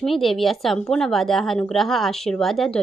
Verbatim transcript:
ಲಕ್ಷ್ಮೀದೇವಿಯ ಸಂಪೂರ್ಣವಾದ ಅನುಗ್ರಹ ಆಶೀರ್ವಾದ